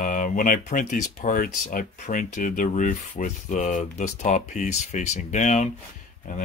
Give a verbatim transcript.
Uh, when I print these parts, I printed the roof with the, this top piece facing down.